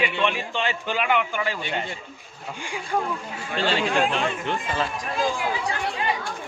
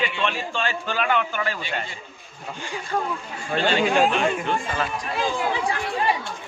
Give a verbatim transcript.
টলির তলায় থোলাটা অতটাই বসে আছে।